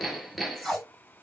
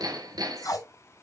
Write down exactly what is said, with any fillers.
(no speech)